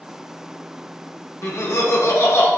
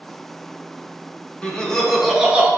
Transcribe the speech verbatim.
(no speech)